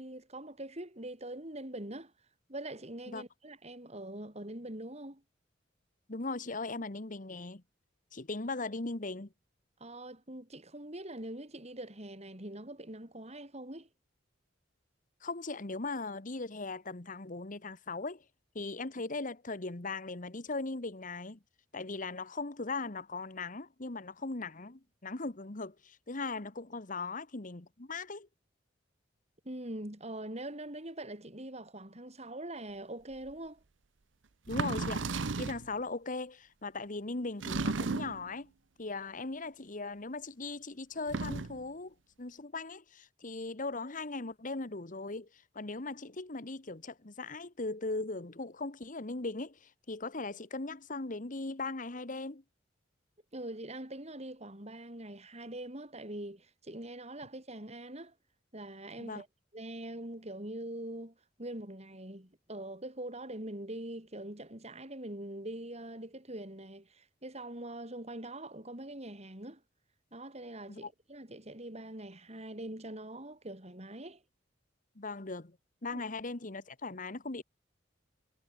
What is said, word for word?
có một cái trip đi tới Ninh Bình á. Với lại chị nghe nghe Vâng, nói là em ở ở Ninh Bình đúng không? đúng rồi chị ơi, em ở Ninh Bình nè. Chị tính bao giờ đi Ninh Bình? Ờ, chị không biết là nếu như chị đi đợt hè này thì nó có bị nắng quá hay không ấy. Không chị ạ, nếu mà đi đợt hè tầm tháng bốn đến tháng sáu ấy thì em thấy đây là thời điểm vàng để mà đi chơi Ninh Bình này. Tại vì là nó không, thực ra là nó có nắng nhưng mà nó không nắng nắng hừng hừng hực. Thứ hai là nó cũng có gió ấy, thì mình cũng mát ấy. Ừ, ờ, nếu, nếu nếu như vậy là chị đi vào khoảng tháng sáu là ok đúng không? Đúng rồi chị ạ. Đi tháng sáu là ok. Mà tại vì Ninh Bình thì nó cũng nhỏ ấy. Thì à, em nghĩ là chị à, nếu mà chị đi chị đi chơi thăm thú xung quanh ấy thì đâu đó hai ngày một đêm là đủ rồi. Còn nếu mà chị thích mà đi kiểu chậm rãi từ từ hưởng thụ không khí ở Ninh Bình ấy thì có thể là chị cân nhắc sang đến đi ba ngày hai đêm. Ừ, chị đang tính là đi khoảng ba ngày hai đêm á, tại vì chị nghe nói là cái Tràng An á là em Vâng. phải ra kiểu như nguyên một ngày ở cái khu đó để mình đi kiểu như chậm rãi, để mình đi ờ, đi cái thuyền này, cái xong ờ, xung quanh đó họ cũng có mấy cái nhà hàng á, đó cho nên là chị nghĩ là chị sẽ đi ba ngày hai đêm cho nó kiểu thoải mái ấy. Vâng được. Ba ngày hai đêm thì nó sẽ thoải mái, nó không bị